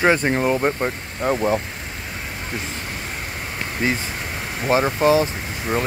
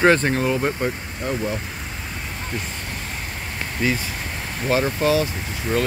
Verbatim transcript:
drizzling a little bit, but oh well. Just these waterfalls are just really